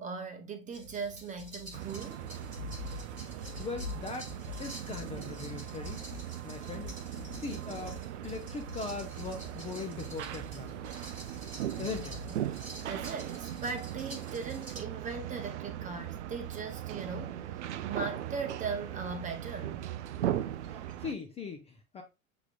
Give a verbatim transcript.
Or did they just make them cruel? Well, that is kind of rudimentary, my friend. See, uh, electric cars were born before Tesla, isn't it? Is it? But they didn't invent electric cars. They just, you know, marketed them uh, better. See, see, uh,